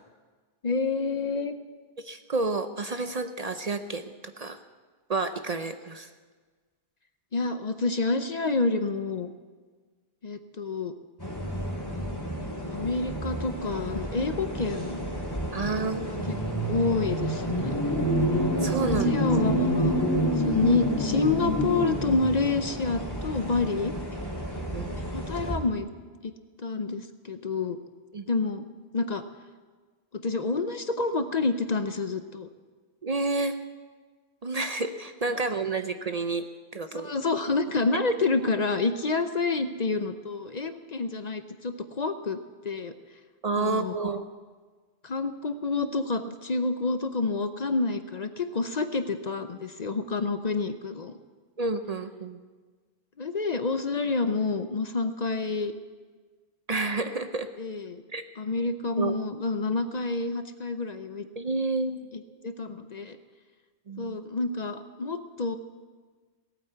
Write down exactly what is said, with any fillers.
ええ。え、結構、あさみさんってアジア圏とかは行かれます？いや、私、アジアよりも、えっと、アメリカとか、あの英語圏ああが結構多いですね。ー、そうアジアなんです。は、そうに、シンガポールとマレーシアとバリ、まあ、台湾もい行ったんですけど、でも、なんか、私、同じところばっかり行ってたんですよ、ずっと。ええー、同じ、何回も同じ国にってこと？そう、そう、なんか慣れてるから行きやすいっていうのと、英語圏じゃないとちょっと怖くって、ああの、あ、韓国語とか中国語とかもわかんないから結構避けてたんですよ、他の国行くの。うんうんうん。それで、オーストラリアももうさんかい行って、アメリカもうんななかい、はちかいぐらいは行ええー、行ってたので、うんそう、なんか、もっと